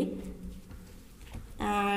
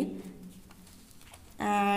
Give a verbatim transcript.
uh,